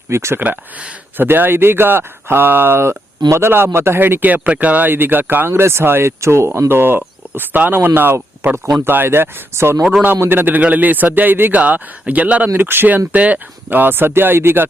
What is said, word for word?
ವೀಕ್ಷಕರೇ, ಸದ್ಯ ಇದೀಗ ಮೊದಲ ಮತ ಎಣಿಕೆಯ ಪ್ರಕಾರ ಇದೀಗ ಕಾಂಗ್ರೆಸ್ ಹೆಚ್ಚು ಒಂದು ಸ್ಥಾನವನ್ನ ಪಡೆದುಕೊಳ್ತಾ ಇದೆ. ಸೊ ನೋಡೋಣ ಮುಂದಿನ ದಿನಗಳಲ್ಲಿ. ಸದ್ಯ ಇದೀಗ ಎಲ್ಲರ ನಿರೀಕ್ಷೆಯಂತೆ ಸದ್ಯ ಇದೀಗ